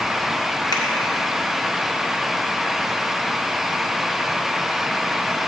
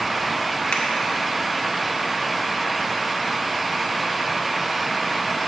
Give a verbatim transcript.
(no speech)